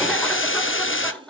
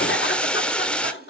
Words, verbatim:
(no speech)